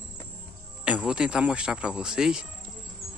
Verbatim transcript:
Eu vou tentar mostrar para vocês